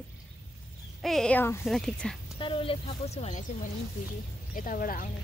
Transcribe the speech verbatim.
ए अँ ल ठिक छ तर उसले थाहा पाउँछु भने चाहिँ मैले नि फेरि यताबाट आउने